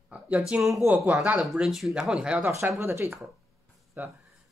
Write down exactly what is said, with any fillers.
啊，要经过广大的无人区，然后你还要到山坡的这头，对吧？